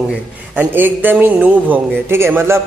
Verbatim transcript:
होंगे एंड एकदम ही नूब होंगे, ठीक है। मतलब